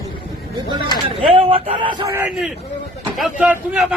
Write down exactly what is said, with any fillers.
हे वाटायला सगळ्यांनी तुम्ही